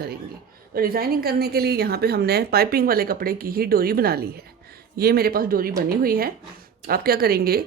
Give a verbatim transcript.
करेंगे। तो डिज़ाइनिंग करने के लिए यहाँ पे हमने पाइपिंग वाले कपड़े की ही डोरी बना ली है। ये मेरे पास डोरी बनी हुई है। आप क्या करेंगे,